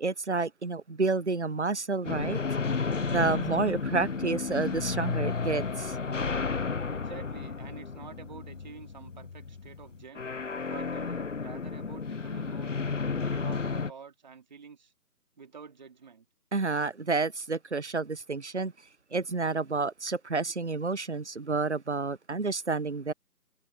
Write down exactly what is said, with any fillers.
It's like, you know, building a muscle, right? The more you practice, uh, the stronger it gets. Exactly, and it's not about achieving some perfect state of Zen, but uh, rather about becoming more aware of your thoughts and feelings without judgment. Uh-huh, that's the crucial distinction. It's not about suppressing emotions, but about understanding them.